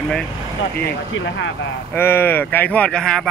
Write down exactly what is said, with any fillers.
ไหมทอดไก่ชิ้นละห้าบาทเออไก่ทอดก็ห้าบาท